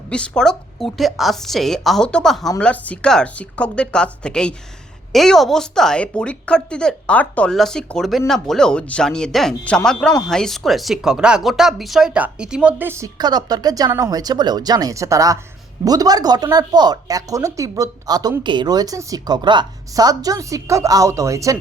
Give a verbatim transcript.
বিস্ফোরক উঠে আসছে আহত বা হামলার শিকার শিক্ষকদের কাছ থেকেই। এই অবস্থায় পরীক্ষার্থীদের আর তল্লাশি করবেন না বলেও জানিয়ে দেন চামাগ্রাম হাই স্কুলের শিক্ষকরা। গোটা বিষয়টা ইতিমধ্যে শিক্ষা দপ্তরকে জানানো হয়েছে বলেও জানিয়েছে তারা। বুধবার ঘটনার পর এখনও তীব্র আতঙ্কে রয়েছেন শিক্ষকরা। সাতজন শিক্ষক আহত হয়েছেন।